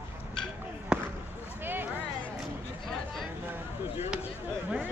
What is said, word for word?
Where?